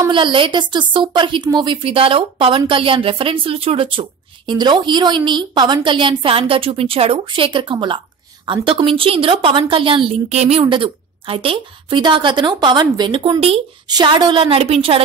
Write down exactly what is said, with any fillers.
రాముల latest super hit movie ఫిదాలో Pawan Kalyan రెఫరెన్స్లు చూడొచ్చు. ఇందులో హీరోయిన్ ని పవన్ కళ్యాణ్ ఫ్యాన్ గా చూపించాడు శేఖర్ కమ్ముల. అంతకు మించి ఇందులో పవన్ కళ్యాణ్ లింక్ ఏమీ ఉండదు. అయితే ఫిదా కథను పవన్ వెనుకుండి షాడోలా నడిపించాడు.